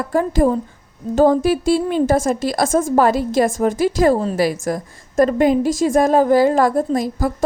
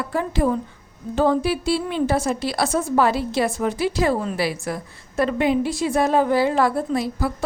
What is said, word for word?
झाकण ठेवून दोन ते तीन मिनटासाठी असंच बारीक गॅसवरती ठेवून द्यायचं. तर भेंडी शिजायला वेळ लागत नाही, फक्त